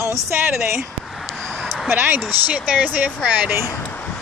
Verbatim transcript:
on Saturday, but I ain't do shit Thursday or Friday.